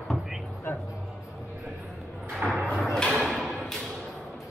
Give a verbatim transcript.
(no speech)